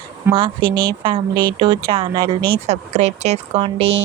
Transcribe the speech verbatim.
మా సినీ family two ఛానల్ని subscribe చేసుకోండి.